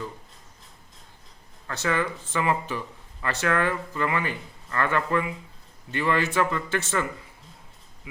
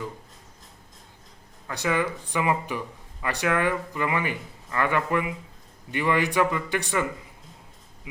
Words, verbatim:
अशा समाप्त. अशा प्रमाणे आज आपण दिवाळीचा प्रत्येक सण